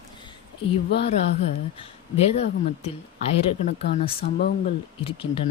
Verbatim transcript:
இவ்வாறாக வேதாகமத்தில் ஆயிரக்கணக்கான சம்பவங்கள் இருக்கின்றன.